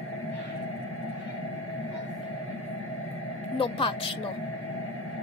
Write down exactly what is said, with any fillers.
No patrz no.